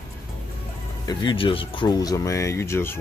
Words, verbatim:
if you just a cruiser, man, you just